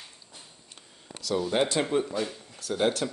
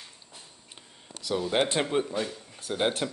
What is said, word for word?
So that template, like I said, that template